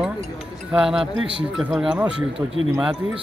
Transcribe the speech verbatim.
Θα αναπτύξει και θα οργανώσει το κίνημά της